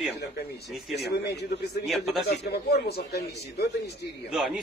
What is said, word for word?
В комиссии. Если вы имеете в виду представителей депутатского корпуса в комиссии, то это Нестеренко. Да,